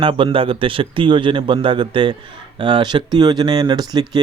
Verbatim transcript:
ಬಂದಾಗುತ್ತೆ, ಶಕ್ತಿ ಯೋಜನೆ ಬಂದಾಗುತ್ತೆ. ಶಕ್ತಿ ಯೋಜನೆ ನಡೆಸಲಿಕ್ಕೆ